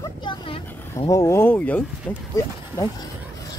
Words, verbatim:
Hết trơn nè. Ồ, ồ, dữ. Đây, đây.